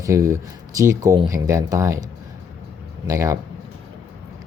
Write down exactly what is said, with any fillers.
คือจี้กงแห่งแดนใต้นะครับ